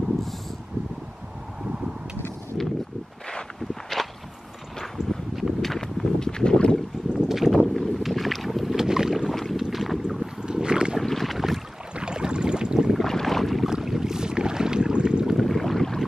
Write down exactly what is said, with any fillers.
(no speech)